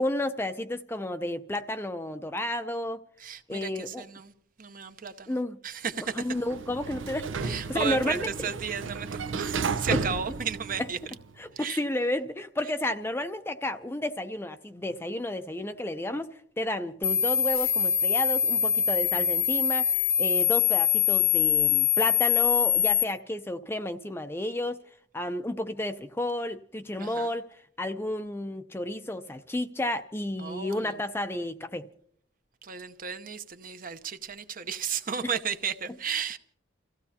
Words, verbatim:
unos pedacitos como de plátano dorado. Mira eh, que ese no, no me dan plátano. No, ay, no, ¿cómo que no te dan? O sea, o de normalmente estos días no me tocó, se acabó y no me dieron. Posiblemente, porque o sea, normalmente acá un desayuno, así desayuno, desayuno que le digamos, te dan tus dos huevos como estrellados, un poquito de salsa encima, eh, dos pedacitos de plátano, ya sea queso o crema encima de ellos, um, un poquito de frijol, tu chirmol, algún chorizo o salchicha y oh. una taza de café. Pues entonces ni, ni salchicha ni chorizo me dieron.